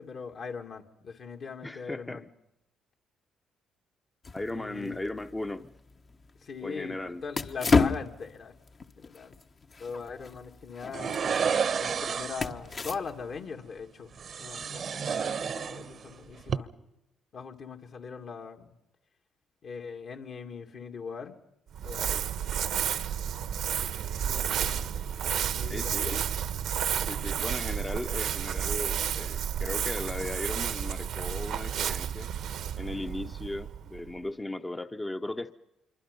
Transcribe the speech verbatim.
pero Iron Man, definitivamente Iron Man. Iron Man, Iron Man uno. Sí, o en general. La saga entera. Todo Iron Man es genial. Primera, todas las de Avengers, de hecho. Las últimas que salieron, la eh, Endgame y Infinity War. Sí, sí. sí, sí. Bueno, en general, en general eh, creo que la de Iron Man marcó una diferencia en el inicio del mundo cinematográfico. Yo creo que